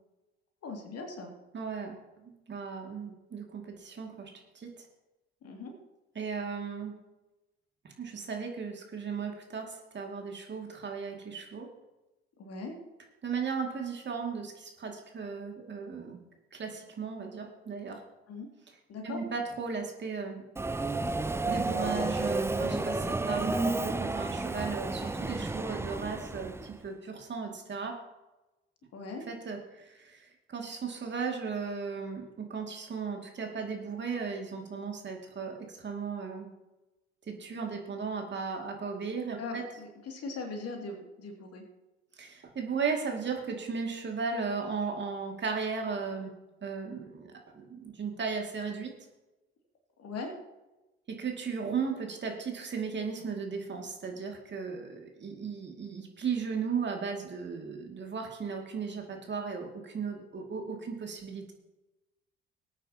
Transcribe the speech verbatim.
Oh, c'est bien ça. Ouais, hem, de compétition quand j'étais petite Mmh mh. et hem, je savais que ce que j'aimerais plus tard, c'était avoir des chevaux ou travailler avec les chevaux. Ouais. De manière un peu différente de ce qui se pratique, heu heu, classiquement, on va dire, d'ailleurs. Mmh. D'accord. J'aimais pas trop l'aspect, heu, débourrage, heu, enfin, je sais pas si c'est le terme, d'avoir un cheval, heu, surtout des chevaux, heu, de race, heu, type, heu, pur sang et cetera. En Ouais. fait, heu, quand ils sont sauvages, hem, ou quand ils sont en tout cas pas débourrés, heu, ils ont tendance à être, heu, extrêmement, heu, têtus, indépendants, à pas à pas obéir et en Alors, fait et qu'est-ce que ça veut dire débou débourré? débourré, ça veut dire que tu mets le cheval, heu, en en carrière, hem, hem, d'une taille assez réduite Ouais. et que tu romps petit à petit tous ses mécanismes de défense. C'est-à-dire qu'il il il plie genou à base de de voir qu'il n'a aucune échappatoire et aucune au au aucune possibilité.